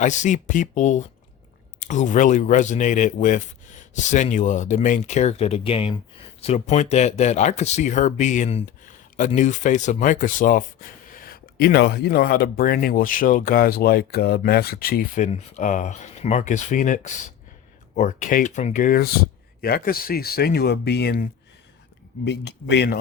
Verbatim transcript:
I see people who really resonated with Senua, the main character of the game, to the point that that I could see her being a new face of Microsoft. You know, you know how the branding will show guys like uh, Master Chief and uh, Marcus Phoenix or Kate from Gears. Yeah, I could see Senua being be, being